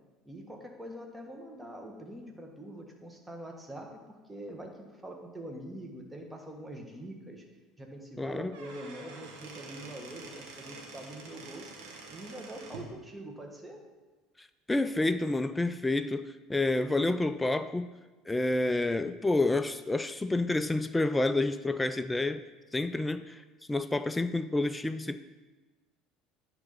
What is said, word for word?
E qualquer coisa eu até vou mandar o print para tu, vou te consultar no WhatsApp, porque vai que tu fala com teu amigo, até me passa algumas dicas, de repente se vale a Claro. pena ou não, algumas dicas de uma ou outra, para poder ficar no meu gosto. E já já eu falo contigo, pode ser? Perfeito, mano, perfeito. É, valeu pelo papo. É, pô, eu acho, acho super interessante, super válido a gente trocar essa ideia, sempre, né? O nosso papo é sempre muito produtivo, sempre